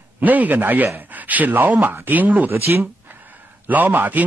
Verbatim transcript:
那个男人是老马丁·路德·金。老马丁